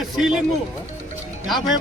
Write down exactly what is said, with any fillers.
ceiling యాభై